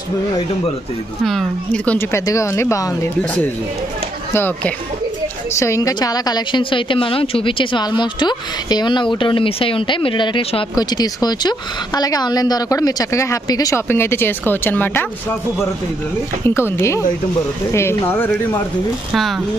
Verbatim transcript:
item ಬರುತ್ತೆ ಇದು ఇది కొంచెం పెద్దగా ఉంది బాగుంది బిగ్ సైజ్ ఓకే సో ఇంకా చాలా కలెక్షన్స్ అయితే మనం చూపించేసి ఆల్మోస్ట్ ఏమన్నా ఒకటి రెండు మిస్ అయి ఉంటాయి మీరు డైరెక్ట్గా షాప్కి వచ్చి తీసుకోవచ్చు అలాగే ఆన్లైన్ ద్వారా కూడా మీరు చక్కగా హ్యాపీగా షాపింగ్ అయితే చేసుకోవచ్చు అనమాట ఇంకా ఉంది